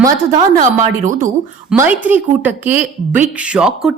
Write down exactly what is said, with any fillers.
ಮತದಾನ ಮಾಡಿರುವುದು ಮೈತ್ರಿಕೂಟಕ್ಕೆ big shock ಕೊಟ್ಟಿದೆ.